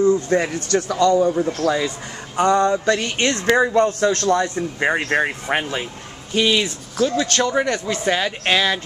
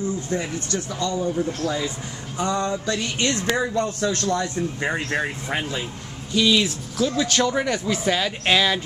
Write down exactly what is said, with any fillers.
that it's just all over the place. Uh, but he is very well socialized and very, very friendly. He's good with children, as we said, and